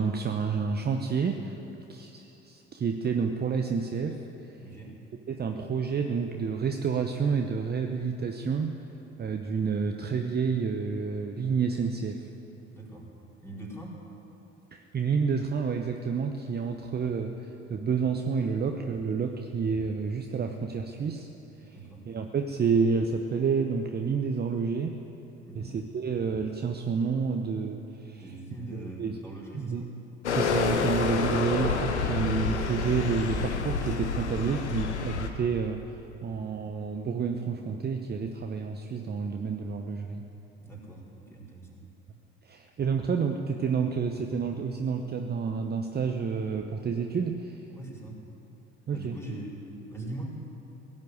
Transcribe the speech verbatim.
donc sur un chantier qui, qui était donc pour la S N C F. C'était un projet donc de restauration et de réhabilitation euh, d'une très vieille euh, ligne S N C F. D'accord. Une ligne de train ? Une ligne de train, ouais, exactement, qui est entre euh, Besançon et le Locle, le Locle qui est euh, juste à la frontière suisse. Et en fait, c'est, elle s'appelait donc la ligne des horlogers, et c'était, euh, elle tient son nom de... des horlogers, c'est ça ? Ils faisaient des parcours qui étaient frontaliers, qui habitaient euh, en Bourgogne-Franche-Comté et qui allaient travailler en Suisse dans le domaine de l'horlogerie. D'accord, ok, intéressant. Et donc toi, donc, t'étais donc, c'était dans le, aussi dans le cadre d'un, d'un stage euh, pour tes études ? Oui, c'est ça. Ok. Du coup, j'ai... Vas-y, dis-moi.